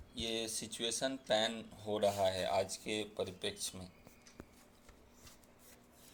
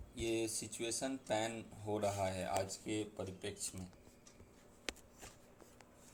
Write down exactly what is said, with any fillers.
ये situation pan हो रहा है आज के परिप्रेक्ष्य में।